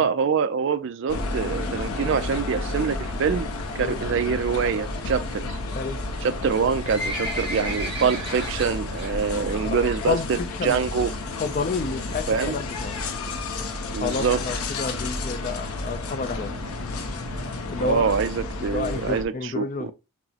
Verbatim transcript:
آه، هو هو بالضبط تارانتينو عشان بيقسّم لك الفيلم ك زي رواية chapter حلو. chapter one كذا chapter يعني Pulp Fiction آآ Inglourious Pulp Basterds Fiction. Django اتفضلوا لي آخر فاهم؟ كلام خلاص بالضبط. أنا كده بإذن الله أتفرّج عليه. اللي هو آه، عايزك ت رأيك عايزك Inglourious تشوفه.